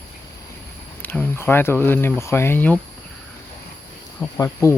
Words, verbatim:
ถ้าเป็นควายตัวอื่นนี่บ่ค่อยให้ยุบควายปู่